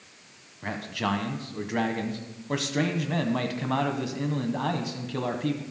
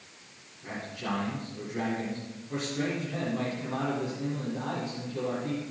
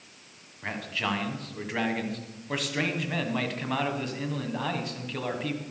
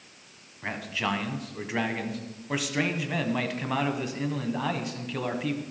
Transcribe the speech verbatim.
Perhaps giants or dragons or strange men might come out of this inland ice and kill our people.